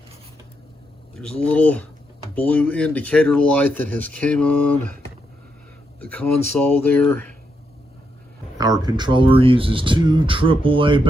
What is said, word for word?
There's a little blue indicator light that has came on the console there. Our controller uses two triple A